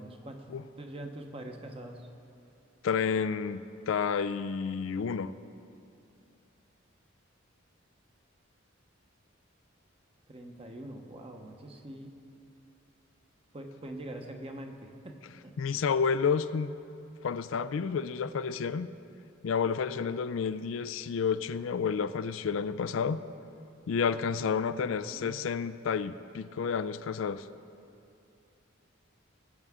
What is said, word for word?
¿Cuántos, cuántos llevan tus padres casados? Treinta y uno. Treinta y uno, wow, eso sí. Pu- pueden llegar a ser diamante. Mis abuelos, cuando estaban vivos, pues ellos ya fallecieron. Mi abuelo falleció en el dos mil dieciocho y mi abuela falleció el año pasado. Y alcanzaron a tener sesenta y pico de años casados.